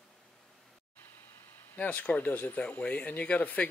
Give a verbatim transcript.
NASCAR does it that way, and you got to figure